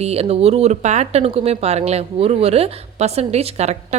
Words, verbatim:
அந்த ஒரு ஒரு பேட்டர்னுக்குமே பாருங்களேன் ஒரு ஒரு பர்சன்டேஜ் கரெக்டாக